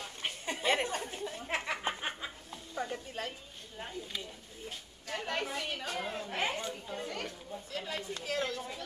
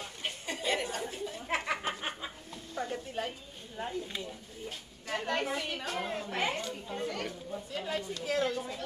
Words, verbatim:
Spaghetti like. Sí, like sí, ¿no? Sí, sí, like sí quiero.